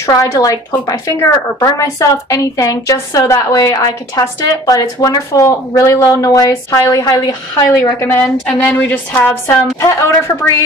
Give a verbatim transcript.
tried to like poke my finger or burn myself, anything, just so that way I could test it. But it's wonderful, really low noise, highly, highly, highly recommend. And then we just have some pet odor Febreze.